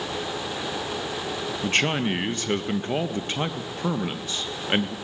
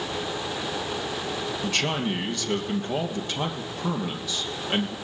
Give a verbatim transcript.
The Chinese has been called the type of permanence and